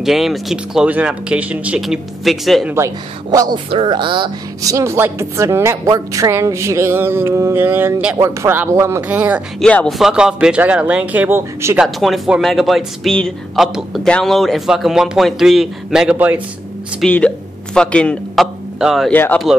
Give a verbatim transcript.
game, it keeps closing application and shit. Can you fix it? And like, well, sir, uh, seems like it's a network trans uh, network problem. Yeah, well, fuck off, bitch. I got a LAN cable. Shit got twenty-four megabytes speed up download and fucking one point three megabytes speed fucking up. Uh, yeah, upload.